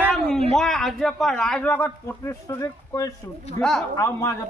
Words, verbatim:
মই আজি পৰা ৰাইজৰ আগত প্ৰতিশ্ৰুতি কৰিছো আৰু মই